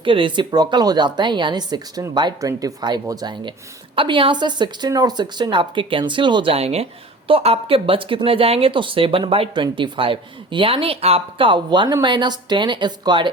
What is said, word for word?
के रेसिप्रोकल हो जाते हैं, यानी सिक्सटीन बाई ट्वेंटी फाइव हो जाएंगे। अब यहाँ से सिक्सटीन और सिक्सटीन आपके कैंसिल हो जाएंगे, तो आपके बच कितने जाएंगे, तो सेवन बाई ट्वेंटी फाइव, यानी आपका वन माइनस टेन स्क्वायर